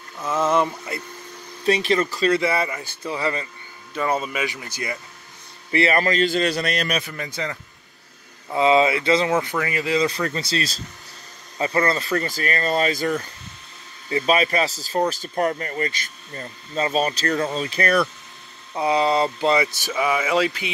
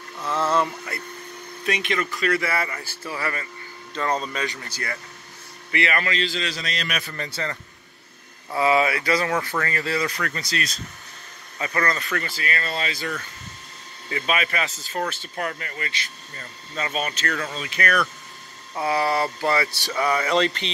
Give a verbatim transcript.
Um, I think it'll clear that. I still haven't done all the measurements yet. But yeah, I'm going to use it as an A M F M antenna. Uh, it doesn't work for any of the other frequencies. I put it on the frequency analyzer. It bypasses forest department, which, you know, not a volunteer, don't really care. Uh, but uh, L A P